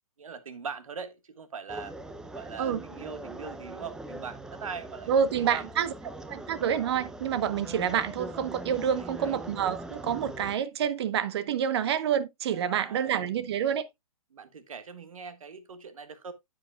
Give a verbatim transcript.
Nghĩa là tình bạn thôi đấy, chứ không phải là, gọi là, Ừ. tình yêu tình yêu gì, đúng không? Tình bạn rất hay mà lại Ừ, tình bạn khác gi khác giới hẳn hoi, nhưng mà bọn mình chỉ là bạn thôi, không có yêu đương, không có mập mờ, không có một cái trên tình bạn dưới tình yêu nào hết luôn, chỉ là bạn, đơn giản là À. như thế luôn ấy. Bạn thử kể cho mình nghe cái câu chuyện này được không?